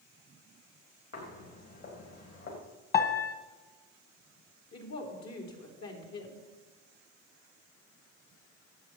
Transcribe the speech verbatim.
It won't do to offend him.